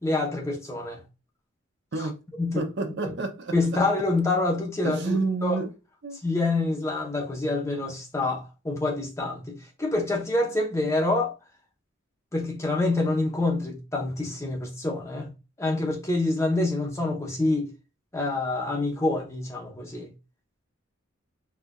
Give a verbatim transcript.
le altre persone. Per stare lontano da tutti e da tutto si viene in Islanda, così almeno si sta un po' distanti. Che per certi versi è vero, perché chiaramente non incontri tantissime persone, anche perché gli islandesi non sono così uh, amiconi, diciamo così.